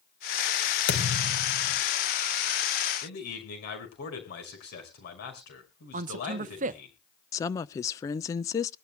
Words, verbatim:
In the evening, I reported my success to my master, who was On September delighted at fifth, me. Some of his friends insist